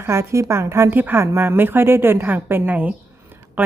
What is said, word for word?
นะคะที่บางท่านที่ผ่านมาไม่ค่อยได้เดินทางไปไหน